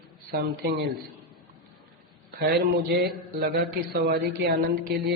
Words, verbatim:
Something else. खैर, मुझे लगा कि सवारी के आनंद के लिए